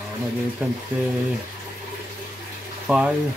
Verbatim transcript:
Now they can say five